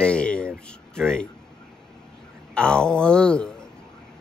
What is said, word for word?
live straight on hood.